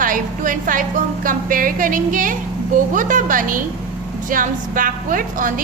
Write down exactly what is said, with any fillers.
Five to and five को हम compare करेंगे। बोगोता बनी जम्प्स बैकवर्ड्स ऑन द